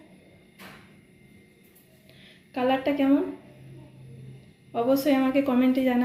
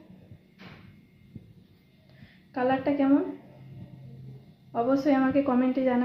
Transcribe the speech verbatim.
কালারটা কেমন অবশ্যই আমাকে কমেন্টে জানাবেন।